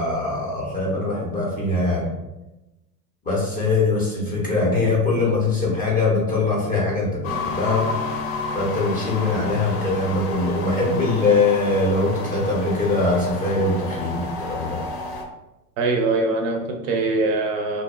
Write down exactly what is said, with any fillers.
فاهم؟ أنا باحبها فيها يعني. بس هي دي بس الفكرة، يعني هي كل ما ترسم حاجة بتطلّع فيها حاجة أنت بتحبها، فأنت بتشيل من عليها الكلام ده كله. وباحب ال لو أنت طلعت قبل كده سفاري وتخييم والكلام ده. أيوه، أيوه، أنا كنت